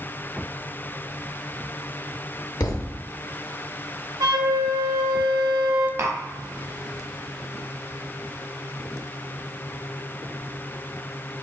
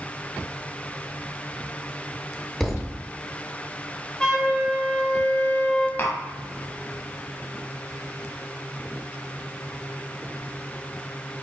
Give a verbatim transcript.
(no speech)